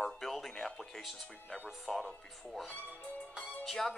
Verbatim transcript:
are building applications we've never thought of before. Geography